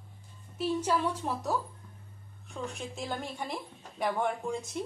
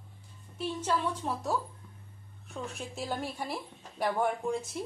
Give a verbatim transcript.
তিন চামচ মতো সরষের তেল আমি এখানে ব্যবহার করেছি।